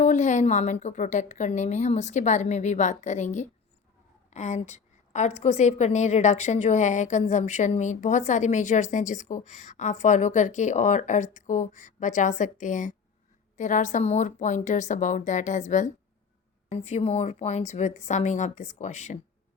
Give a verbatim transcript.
Role है environment को protect करने में, हम उसके बारे में भी बात करेंगे। एंड अर्थ को सेव करने, रिडक्शन जो है कंजम्पशन में, बहुत सारे मेजर्स हैं जिसको आप फॉलो करके और अर्थ को बचा सकते हैं। There are some more pointers about that as well and few more points with summing up this question.